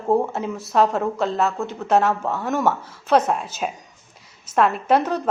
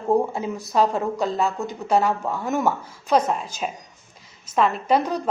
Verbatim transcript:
લોકો અને મુસાફરો કલાકોથી પોતાના વાહનોમાં ફસાયા છે. સ્થાનિક તંત્ર